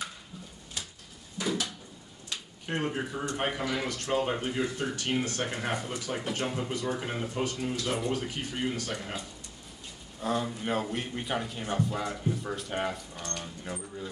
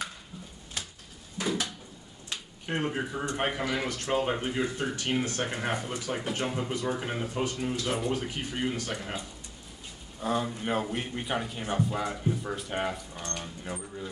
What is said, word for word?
Caleb, your career high coming in was twelve. I believe you were thirteen in the second half. It looks like the jump hook was working and the post moves. Uh, what was the key for you in the second half? Um, you know, we, we kind of came out flat in the first half. Um, you know, we really